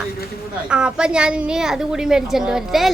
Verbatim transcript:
അപ്പൊ ഞാൻ ഇനി അതുകൂടി മേടിച്ചിട്ട് വരട്ടെ.